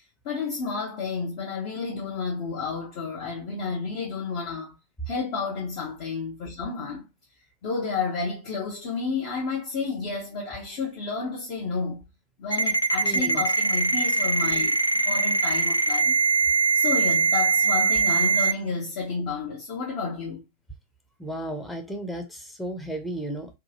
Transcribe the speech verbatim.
But in small things, when I really don't want to go out or I, when I really don't want to help out in something for someone, though they are very close to me, I might say yes, but I should learn to say no when it's actually Hmm. costing my peace or my important time of life. So yeah, that's one thing I'm learning is setting boundaries. So what about you? Wow, I think that's so heavy, you know.